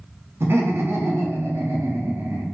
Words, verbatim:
(no speech)